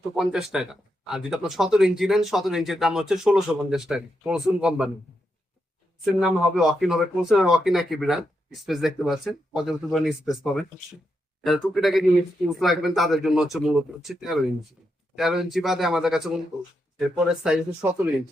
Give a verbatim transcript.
পঞ্চাশ টাকা। আর যদি আপনার সতেরো ইঞ্চি নেন, সতেরো ইঞ্চির দাম হচ্ছে ষোলোশো পঞ্চাশ টাকা। ক্রোসুন কোম্পানি সেম নাম হবে, ওয়াকিন হবে। ক্রোসুন আর ওয়াকিন একই ব্র্যান্ড। স্পেস দেখতে পাচ্ছেন, পর্যাপ্ত পরিমাণে স্পেস পাবেন। যারা টুকিটাকে ইউজ রাখবেন তাদের জন্য হচ্ছে মূলত হচ্ছে তেরো ইঞ্চি। তেরো ইঞ্চি বাদে আমাদের কাছে কিন্তু এরপরে সাইজ হচ্ছে সতেরো ইঞ্চি।